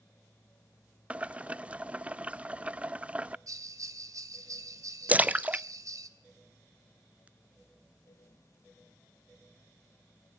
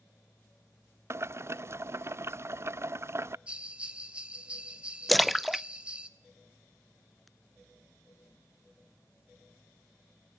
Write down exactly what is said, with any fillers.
(no speech)